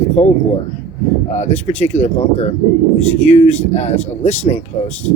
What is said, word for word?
Cold War. Uh, this particular bunker was used as a listening post